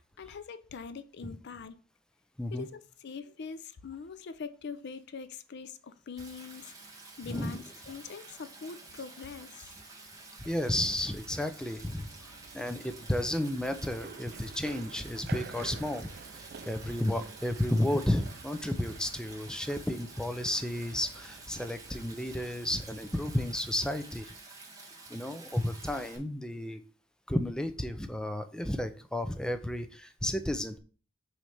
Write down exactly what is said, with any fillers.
and has a direct impact. It is the Mm-hmm. safest, most effective way to express opinions, demand change, and support progress. Yes, exactly. And it doesn't matter if the change is big or small. Every, wo- every vote contributes to shaping policies, selecting leaders, and improving society. You know, over time, the cumulative uh, effect of every citizen